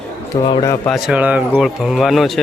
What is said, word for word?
તો આવડા પાછળ ગોળ ભમવાનો છે।